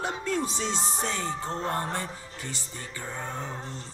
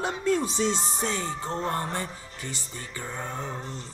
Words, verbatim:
The music say, go on, man, kiss the girl.